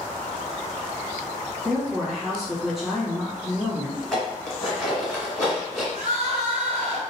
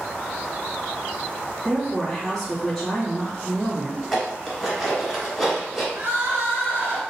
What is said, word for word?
Therefore, a house with which I am not familiar